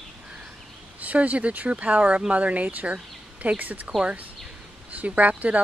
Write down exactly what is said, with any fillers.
Shows you the true power of Mother Nature. Takes its course. She wrapped it up